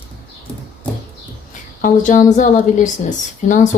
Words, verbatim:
Alacağınızı alabilirsiniz. Finans